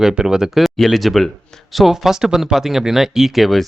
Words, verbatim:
பெறுவதற்கு eligible. So first வந்து பார்த்தீங்க அப்படின்னா இ கேஒய்சி.